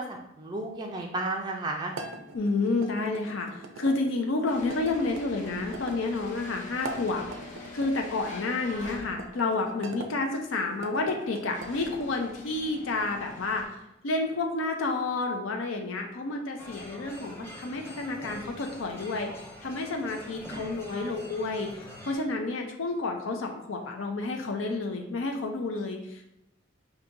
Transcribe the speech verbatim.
ษาของลูกยังไงบ้างอะคะอืมได้เลยค่ะคือจริงๆลูกเราเนี่ยก็ยังเล็กอยู่เลยนะตอนนี้น้องอะค่ะห้าขวบคือแต่ก่อนหน้านี้นะคะเราอะเหมือนมีการศึกษามาว่าเด็กๆอะไม่ควรที่จะแบบว่าเล่นพวกหน้าจอหรือว่าอะไรอย่างเงี้ยเพราะมันจะเสียในเรื่องของทำให้พัฒนาการเขาถดถอยด้วยทำให้สมาธิเขาน้อยลงด้วยเพราะฉะนั้นเนี่ยช่วงก่อนเขาสองขวบอะเราไม่ให้เขาเล่นเลยไม่ให้เขาดูเลย